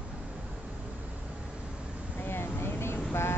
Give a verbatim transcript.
Ayan, ayun na yung bag.